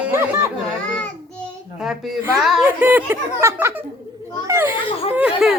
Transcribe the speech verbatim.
Happy birthday.